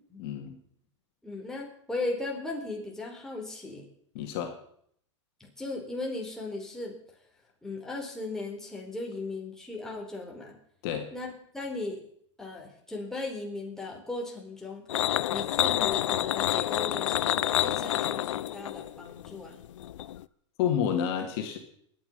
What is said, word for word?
嗯嗯，那我有一个问题比较好奇，你说。就因为你说你是嗯二十年前就移民去澳洲了嘛，对。那在你呃准备移民的过程中，你父母可能给过你什么印象中最大的帮助啊？父母呢，其实